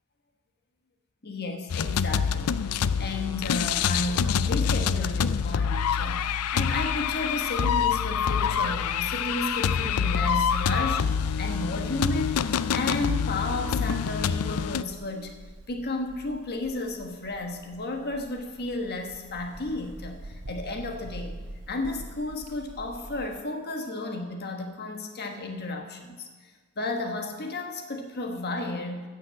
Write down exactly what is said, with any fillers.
Yes, exactly. And uh, I completely agree with your point. And I picture the same peaceful future. Cities could feel less rushed and more human, and parks and the neighborhoods would become true places of rest. Workers would feel less fatigued at the end of the day, and the schools could offer focused learning without the constant interruptions, while the hospitals could provide